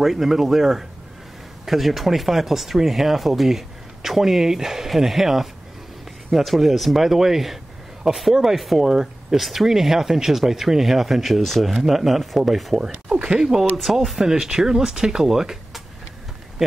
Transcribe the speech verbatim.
right in the middle there, because your twenty-five plus three and a half will be twenty-eight and a half, and that's what it is. And by the way, a four by four is three and a half inches by three and a half inches, uh, not, not four by four. Okay, well, it's all finished here, and let's take a look.